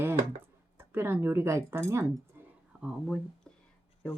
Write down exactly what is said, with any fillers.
특별한 요리가 있다면 어, 뭐